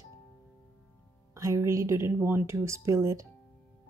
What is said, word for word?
I really didn't want to spill it.